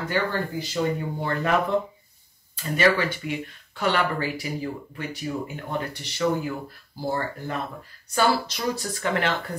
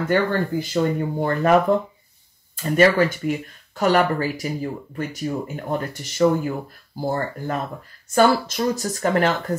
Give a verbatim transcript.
They're going to be showing you more love, and they're going to be collaborating you with you in order to show you more love. Some truths is coming out